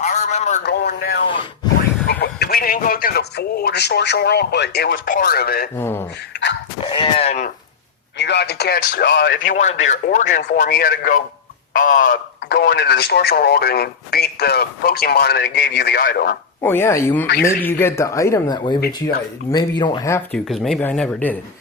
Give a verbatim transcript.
I remember going down, like, we didn't go through the full Distortion World, but it was part of it. Mm. And you got to catch, uh, if you wanted their origin form, you had to go uh, go into the Distortion World and beat the Pokemon, and then it gave you the item. Well, yeah, you maybe you get the item that way, but you maybe you don't have to, because maybe I never did it.